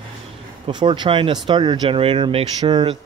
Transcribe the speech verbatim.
Before trying to start your generator, make sure